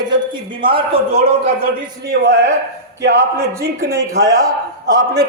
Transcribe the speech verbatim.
जबकि बीमार तो जोड़ों का दर्द इसलिए हुआ है कि आपने जिंक नहीं खाया, आपने